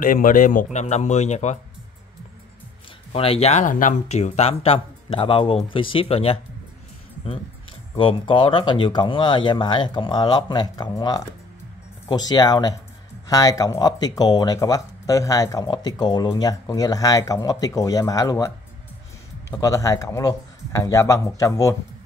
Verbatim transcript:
đê em đê một năm năm mươi nha các bác. Con này giá là năm triệu tám trăm, đã bao gồm phí ship rồi nha. Ừ. Gồm có rất là nhiều cổng giải mã nha, cổng lock này, cổng Coxiao này, hai cổng optical này các bác, tới hai cổng optical luôn nha, có nghĩa là hai cổng optical giải mã luôn á, nó có tới hai cổng luôn, hàng giá băng một trăm vôn.